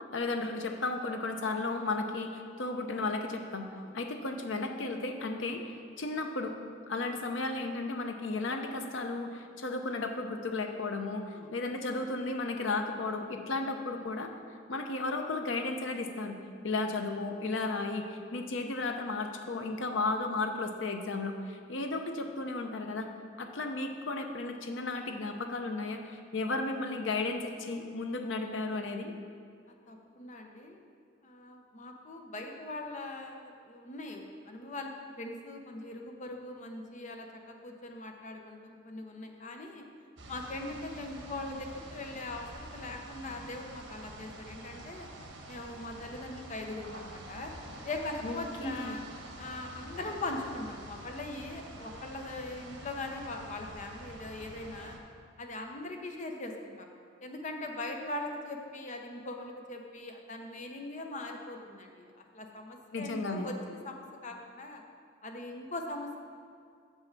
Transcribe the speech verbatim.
తల్లిదండ్రులకి చెప్తాము. కొన్ని కొన్ని సార్లు మనకి తోబుట్టిన వాళ్ళకి చెప్తాం. అయితే కొంచెం వెనక్కెళ్తే అంటే చిన్నప్పుడు అలాంటి సమయాల్లో ఏంటంటే మనకి ఎలాంటి కష్టాలు చదువుకునేటప్పుడు గుర్తుకు లేకపోవడము, లేదంటే చదువుతుంది మనకి రాకపోవడం ఇట్లాంటప్పుడు కూడా మనకి ఎవరో ఒకళ్ళు గైడెన్స్ అనేది ఇస్తారు. ఇలా చదువు, ఇలా రాయి, నీ చేతి వ్రాత మార్చుకో, ఇంకా బాగా మార్కులొస్తాయి ఎగ్జామ్‌లో. ఏదో ఒకటి చెప్తూనే ఉంటారు కదా! అట్లా మీకు కూడా ఎప్పుడైనా చిన్ననాటి జ్ఞాపకాలున్నాయా? ఎవరు మిమ్మల్ని గైడెన్స్ ఇచ్చి ముందుకు నడిపారు అనేది? ఆ! తప్పకుండా అండి. ఆహ్, మాకు బయట వాళ్ళ ఉన్నాయి. అనుభవాలు ఫ్రెండ్స్ కొంచెం ఇరుగు పొరుగు మంచి అలా చక్కగా కూర్చొని మాట్లాడుకుంటాం కొన్ని ఉన్నాయి. కానీ మాకేంటంటే ఇంకో వాళ్ళ దగ్గరికి వెళ్ళే అవసరం లేకుండా దేవుడు మాకు అలా చేశాడు. ఏంటంటే మేము మా తల్లిదండ్రులకి ఐదుగురమనమాట. ఏ కష్టం ఓకే. వచ్చినా ఆహ్, అందరం పంచుకుంటాం. ఒకళ్ళయి ఒకళ్ళ ఇంట్లో గాని వా- వాళ్ళ ఫ్యామిలీలో ఏదైనా అది అందరికీ షేర్ చేసుకుంటాం. ఎందుకంటే బయట వాళ్ళకి చెప్పి, అది ఇంకొకళ్ళకి చెప్పి దాని మీనింగే మారిపోతుందండి. అసల సమస్య ఏంటో నిజంగానే. వచ్చిన సమస్య కాకుండా అది ఇంకో సమస్య